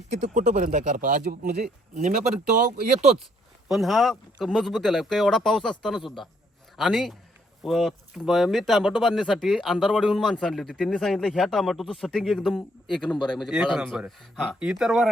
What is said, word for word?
किती कुठंपर्यंत आहे करपा आज म्हणजे निम्यापर्यंत तो येतोच, पण हा मजबूत आहे काही एवढा पाऊस असताना सुद्धा. आणि मी टोमॅटो बांधण्यासाठी अंधारवाडीहून माणसं आणली होती, त्यांनी सांगितलं ह्या टोमॅटोचं सेटिंग एकदम एक नंबर आहे म्हणजे. हा इतर